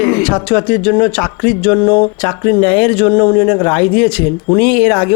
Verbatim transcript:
ছাত্রছাত্রীর জন্য, চাকরির জন্য, চাকরির ন্যায়ের জন্য উনি অনেক রায় দিয়েছেন। উনি এর আগে